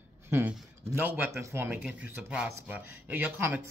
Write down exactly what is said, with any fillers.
Hmm. No weapon form against you to prosper. Your karmic